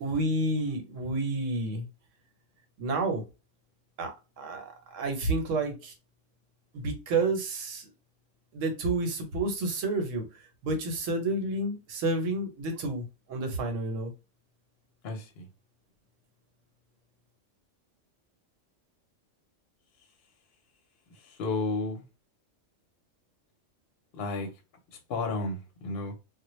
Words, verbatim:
we we now, I, I I think like, because the tool is supposed to serve you, but you suddenly serving the tool on the final, you know. I see. So, like, spot on, you know.